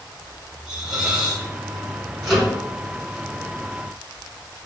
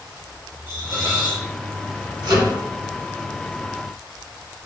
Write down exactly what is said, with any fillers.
(no speech)